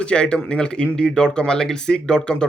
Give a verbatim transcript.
തീർച്ചയായിട്ടും നിങ്ങൾക്ക് indeed dot com അല്ലെങ്കിൽ സീക്ക് ഡോട്ട് കോം